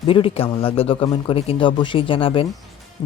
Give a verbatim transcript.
ভিডিওটি কেমন লাগলো তো কমেন্ট করে কিন্তু অবশ্যই জানাবেন।